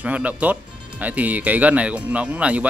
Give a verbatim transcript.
máy hoạt động tốt. Đấy, thì cái gân này cũng nó cũng là như vậy.